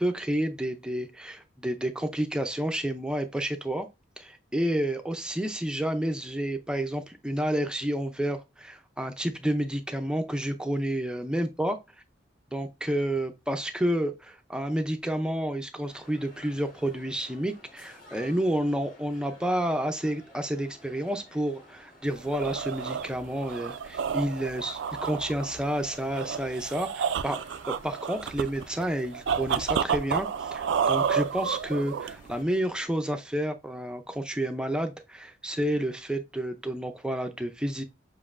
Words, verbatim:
peut créer des, des, des, des complications chez moi et pas chez toi. Et euh, aussi, si jamais j'ai, par exemple, une allergie envers un type de médicament que je connais euh, même pas, donc euh, parce que un médicament il se construit de plusieurs produits chimiques, et nous, on n'en- on n'a pas assez, assez d'expérience pour dire, voilà, ce médicament, euh, il, euh, il contient ça, ça, ça et ça. Par, par contre, les médecins, ils connaissent ça très bien. Donc, je pense que la meilleure chose à faire euh, quand tu es malade, c'est le fait de, de- donc, voilà, de visiter.